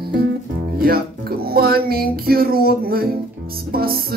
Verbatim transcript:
Я к маменьке родной спасибо.